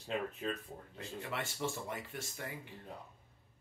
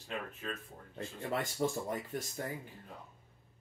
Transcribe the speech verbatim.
It's never cured for you. Like, am I supposed to like this thing? No.